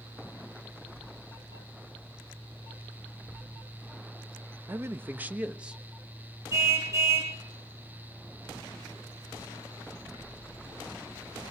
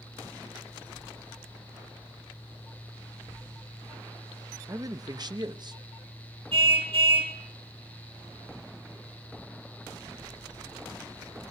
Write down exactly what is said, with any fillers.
I really think she is.